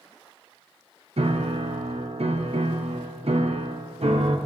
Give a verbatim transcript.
(no speech)